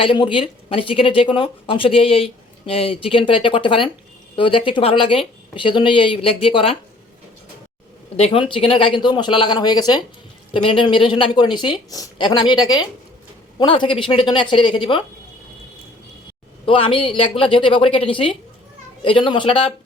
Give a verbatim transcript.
চাইলে মুরগির মানে চিকেনের যে কোনো অংশ দিয়ে এই চিকেন ফ্রাইটা করতে পারেন, তো দেখতে একটু ভালো লাগে, সেজন্যই এই লেগ দিয়ে করা। দেখুন চিকেনের গায়ে কিন্তু মশলা লাগানো হয়ে গেছে, তো ম্যারিনেশনটা আমি করে নিছি। এখন আমি এটাকে পনেরো থেকে বিশ মিনিটের জন্য এক সাইডে রেখে দিব। তো আমি লেগগুলো যেহেতু এবার করে কেটে নিছি, এই জন্য মশলাটা